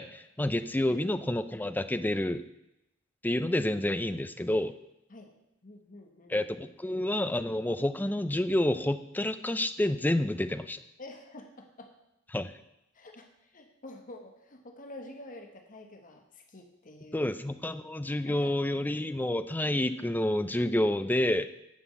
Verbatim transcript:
まあ、月曜日のこのコマだけ出るっていうので全然いいんですけど、はい。うんうんうん。えっと、僕はあのもう他の授業をほったらかして全部出てました。はい。もう他の授業よりか体育が好きっていう。そうです。他の授はい。業よりも体育の授業で、